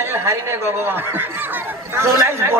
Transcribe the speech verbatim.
हारिने गएको